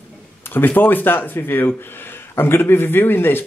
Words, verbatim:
So before we start this review, I'm going to be reviewing this